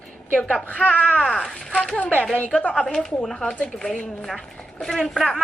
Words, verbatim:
เกี่ยวกับค่าค่าเครื่องแบบอะไรนี้ก็ต้องเอาไปให้ครูนะคะจะเก็บไว้ในนี้นะก็จะเป็นประมาณ